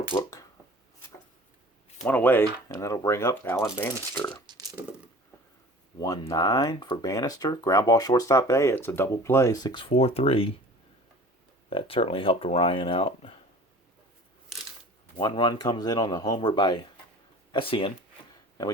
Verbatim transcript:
Rook one away, and that'll bring up Alan Bannister. one nine for Bannister. Ground ball shortstop A. It's a double play, six four three. That certainly helped Ryan out. One run comes in on the homer by Essien.